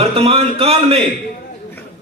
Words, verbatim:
वर्तमान काल में